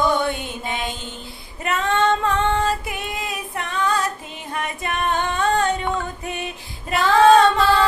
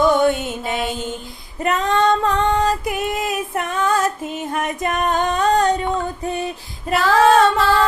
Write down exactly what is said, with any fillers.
कोई नहीं, रामा के साथ हजारों थे, रामा